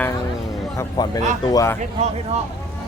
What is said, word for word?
พักผ่อนไปในตัว